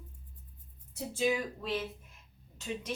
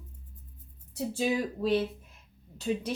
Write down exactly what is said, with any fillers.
to do with tradition